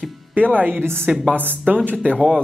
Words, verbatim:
que pela íris ser bastante terrosa,